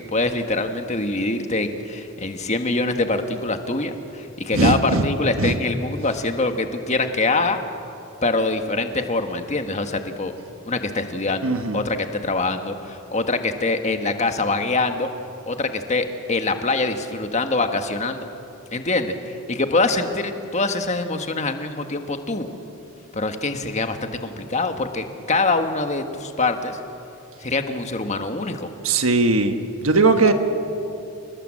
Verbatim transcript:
puedes literalmente dividirte en, en cien millones de partículas tuyas y que cada partícula esté en el mundo haciendo lo que tú quieras que haga, pero de diferente forma, ¿entiendes? O sea, tipo, una que esté estudiando, uh-huh. otra que esté trabajando, otra que esté en la casa vagueando, otra que esté en la playa disfrutando, vacacionando, ¿entiendes? Y que puedas sentir todas esas emociones al mismo tiempo tú. Pero es que sería bastante complicado porque cada una de tus partes sería como un ser humano único. Sí, yo digo que